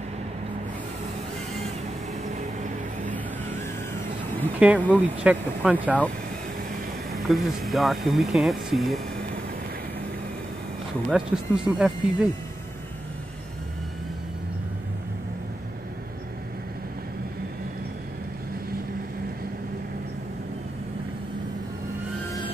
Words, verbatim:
You can't really check the punch out because it's dark and we can't see it. So let's just do some F P V.